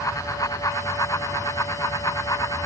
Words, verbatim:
(no speech)